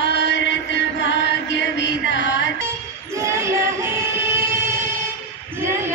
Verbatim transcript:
भारत भाग्य विधाते जय हे जय।